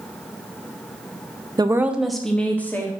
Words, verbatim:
The world must be made safe